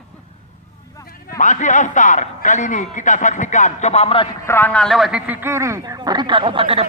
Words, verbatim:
Masih Astar. Kali ini kita saksikan. Coba meracik serangan lewat sisi kiri. Berikan umpan ke depan.